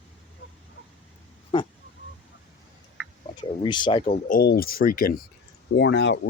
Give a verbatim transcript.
Huh. Bunch of recycled old freaking worn out